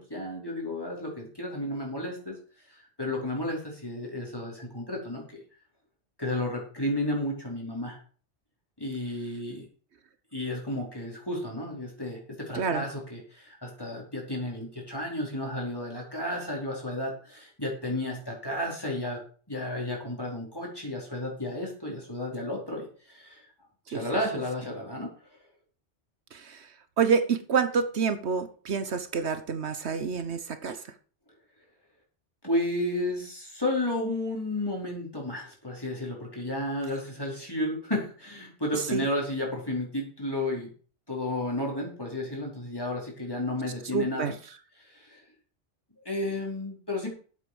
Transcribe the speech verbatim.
ya, yo digo, haz lo que quieras, a mí no me molestes, pero lo que me molesta sí eso es en concreto, ¿no? Que, que se lo recrimina mucho a mi mamá. Y, y es como que es justo, ¿no? Este, este Claro. fracaso que hasta ya tiene veintiocho años y no ha salido de la casa, yo a su edad ya tenía esta casa y ya, ya había comprado un coche y a su edad ya esto y a su edad ya lo otro y Sí, sí, shalala, sí, shalala, sí. shalala, ¿no? Oye, ¿y cuánto tiempo piensas quedarte más ahí en esa casa? Pues solo un momento más, por así decirlo, porque ya gracias al cielo pude obtener Sí, ahora sí ya por fin mi título y todo en orden, por así decirlo, entonces ya ahora sí que ya no me detiene nada. súper. Em, pero sí,